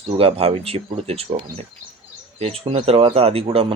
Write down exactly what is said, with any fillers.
వస్తువుగా భావించి ఎప్పుడు తెచ్చుకోకండి. తెచ్చుకున్న తర్వాత అది కూడా